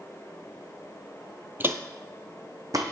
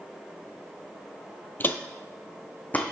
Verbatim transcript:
(no speech)